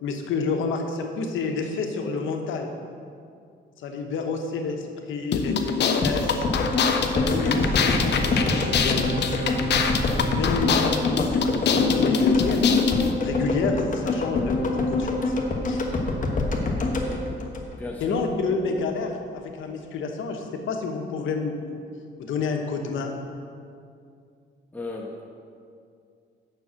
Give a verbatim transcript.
Mais ce que je remarque surtout, c'est l'effet sur le mental. Ça libère aussi l'esprit, les stress, les émotions. Même une régulière, ça change beaucoup de choses. Bien sûr. Sinon, que mes galères avec la musculation, je ne sais pas si vous pouvez me me donner un coup de main. Euh,